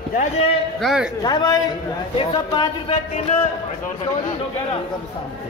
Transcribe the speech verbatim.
जय जय जय भाई एक सौ पाँच रुपए तीन